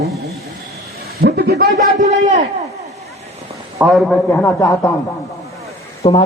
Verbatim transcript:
जिद की कोई जाति नहीं है। और मैं कहना चाहता हूं तुम्हारे